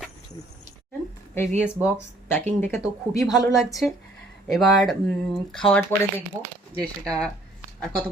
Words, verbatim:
ABS box packing দেখে তো খুবই ভালো লাগছে। এবার খাওয়ার পরে দেখব যে সেটা আর কত